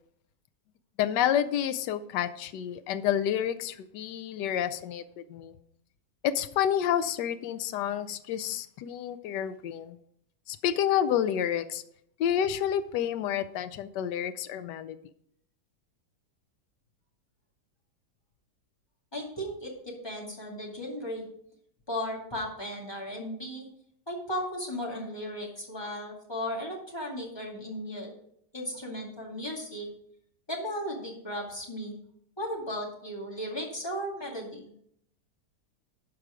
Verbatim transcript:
The melody is so catchy, and the lyrics really resonate with me. It's funny how certain songs just cling to your brain. Speaking of lyrics, do you usually pay more attention to lyrics or melody? I think it depends on the genre. For pop and R and B, I focus more on lyrics, while for electronic or in mu- instrumental music, the melody grabs me. What about you, lyrics or melody?